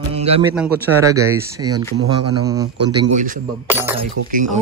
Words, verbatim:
Ang gamit ng kutsara guys, ayun, kumuha ka ng konting oil sa bahay, cooking oil.